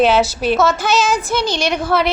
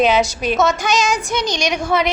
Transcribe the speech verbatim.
আসবে। কথায় আছে নীলের ঘরে